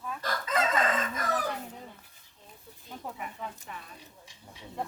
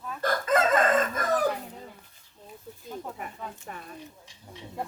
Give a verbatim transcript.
พักเอาใส่ในมือเราจะนี่เด้อมันพอแข็งก่อนจ้า